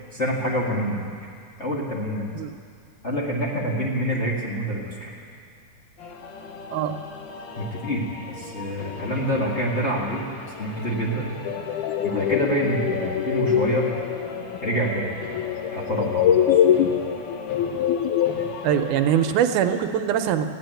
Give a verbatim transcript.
سنه في حاجه وثمانين اول الثمانينات قال لك ان احنا كاتبين مين اللي هيكسب المونديال الاوسكار. اه متفقين، بس الكلام ده بعد كده اتدرع عليه سنين كتير جدا، وبعد كده باين اتنين وشويه رجع تاني اعترض. ايوه يعني هي مش بس ممكن يكون ده مثلا